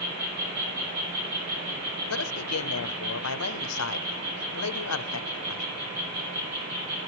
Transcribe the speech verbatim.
Let us begin therefore by laying aside these, and lay them unaffected by them.